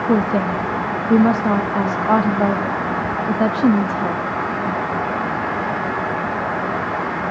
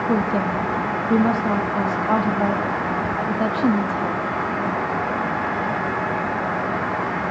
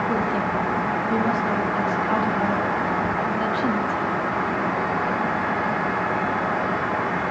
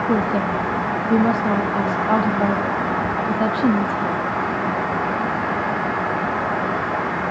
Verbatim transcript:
Okay, we must not ask out of our protection inside.